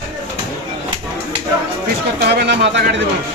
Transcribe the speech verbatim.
Piece করতে হবে না মাথা কাটি দেবো।